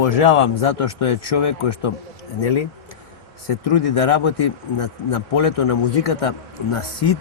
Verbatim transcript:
Obožavam zato što je човек кој што нели се труди да работи на, на полето на музиката на сите